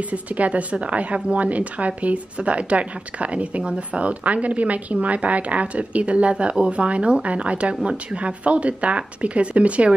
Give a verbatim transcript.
pieces together so that I have one entire piece so that I don't have to cut anything on the fold. I'm going to be making my bag out of either leather or vinyl, and I don't want to have folded that because the material